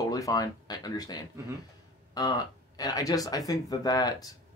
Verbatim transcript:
totally fine. I understand. Mm-hmm. Uh, and I just, I think that that